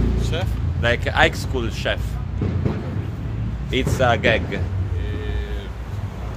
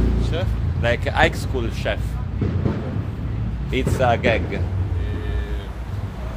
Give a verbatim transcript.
Chef? Like high school chef. It's a gag.